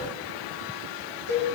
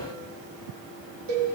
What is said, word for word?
(no speech)